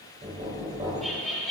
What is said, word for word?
(no speech)